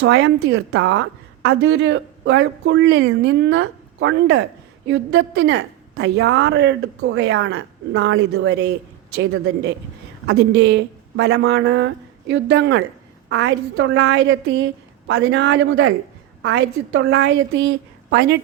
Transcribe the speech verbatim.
സ്വയം തീർത്ത അതിരുകൾക്കുള്ളിൽ നിന്ന് കൊണ്ട് യുദ്ധത്തിന് തയ്യാറെടുക്കുകയാണ് നാളിതുവരെ ചെയ്തതിൻ്റെ അതിൻ്റെ ഫലമാണ് യുദ്ധങ്ങൾ. ആയിരത്തി തൊള്ളായിരത്തി പതിനാല് മുതൽ ആയിരത്തി തൊള്ളായിരത്തി പതിനെട്ട്